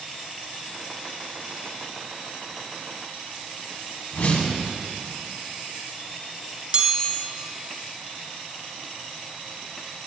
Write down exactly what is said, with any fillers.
(no speech)